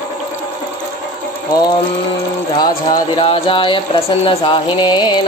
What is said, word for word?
ओम राजाधिराजाय प्रसन्न साहिने